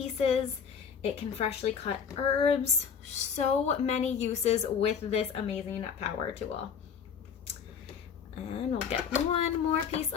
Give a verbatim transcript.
pieces. It can freshly cut herbs. So many uses with this amazing power tool. And we'll get one more piece